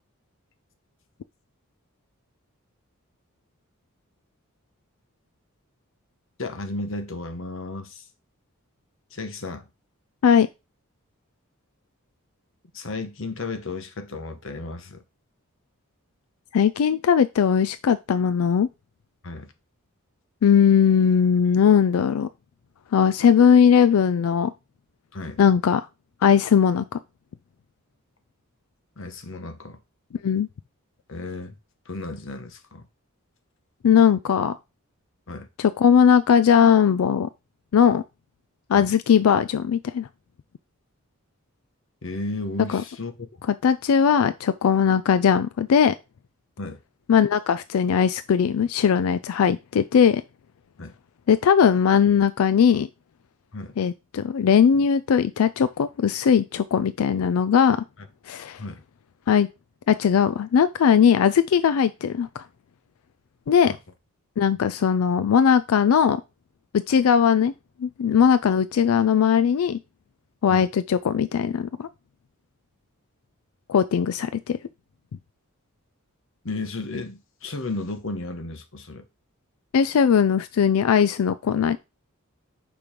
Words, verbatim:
じゃあ始めたいと思います。千秋さん、はい。最近食べて美味しかったものってあります？最近食べて美味しかったもの。はい。うーん、なんだろう。あ、セブンイレブンの、はい。なんか、アイスモナカ。アイスもなか。うん。えー、どんな味なんですか？なんか、はい。チョコモナカジャンボのはい。小豆バージョンみたいな。えー、美だから、味しそう。形はチョコモナカジャンボで、はい。まあ中普通にアイスクリーム、白のやつ入ってて、はい。で、多分真ん中に、はい。えっと、練乳と板チョコ、薄いチョコみたいなのが、はい。はい。はい、あ、違うわ。中に小豆が入ってるのか。で、あ、なんかその、もなかの内側ね、もなかの内側の周りにホワイトチョコみたいなのがコーティングされてる。えー、それ、え、セブンのどこにあるんですか、それ？え、セブンの普通にアイスの粉